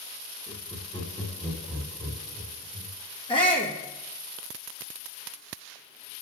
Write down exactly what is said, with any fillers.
Hey!